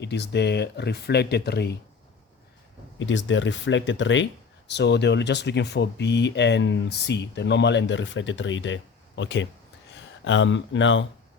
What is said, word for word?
It is the reflected ray. It is the reflected ray. So they were just looking for B and C, the normal and the reflected ray there. Okay. Um, now,